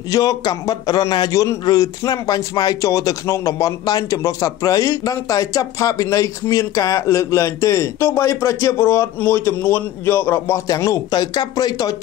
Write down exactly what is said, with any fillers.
vô cầm bật rana yun rư năm bánh smai cho từ khôn đồng bọn đan chấm đọc sạch đấy đăng tài chấp hạ bên này miên ca lực lên tê tôi bayประเทศรอดมวยจำนวนโยกระบอกแตงนูแต่กับประเทศ